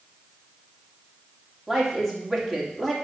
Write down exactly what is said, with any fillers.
Life is wicked. Life